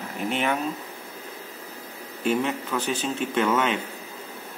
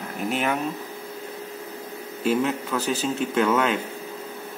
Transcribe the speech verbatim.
Nah, ini yang image processing tipe live.